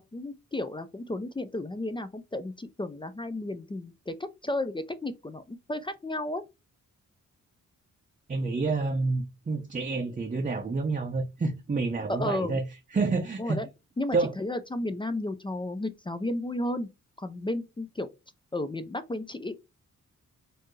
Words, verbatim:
Ừm, kiểu là, cũng trốn đi thi điện tử hay như thế nào không? Tại vì chị tưởng là hai miền thì cái cách chơi và cái cách nghịch của nó cũng hơi khác nhau ấy. Em nghĩ um, trẻ em thì đứa nào cũng giống nhau thôi, miền nào Ờ, cũng ờ, vậy thôi. đúng rồi đấy. Nhưng mà chị Chốt. thấy ở trong miền Nam nhiều trò nghịch giáo viên vui hơn. Còn bên, kiểu, ở miền Bắc bên chị ấy,